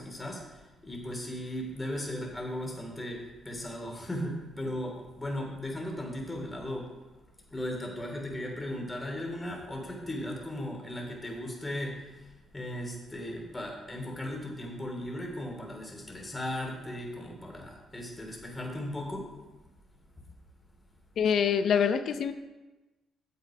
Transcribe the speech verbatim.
quizás, y pues sí debe ser algo bastante pesado. Pero bueno, dejando tantito de lado lo del tatuaje, te quería preguntar, ¿hay alguna otra actividad como en la que te guste este, para enfocar de tu tiempo libre, como para desestresarte, como para este, despejarte un poco? Eh, la verdad que sí